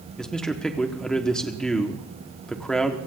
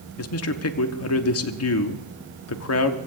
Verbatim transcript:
As Mister Pickwick uttered this adieu, the crowd